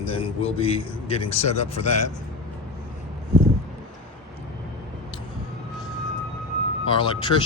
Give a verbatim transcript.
And then we'll be getting set up for that. Our electrician